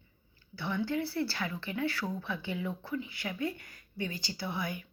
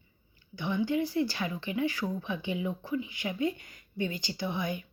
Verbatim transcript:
ধনতেরাসে ঝাড়ু কেনা সৌভাগ্যের লক্ষণ হিসাবে বিবেচিত হয়।